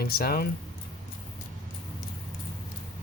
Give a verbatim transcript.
sound.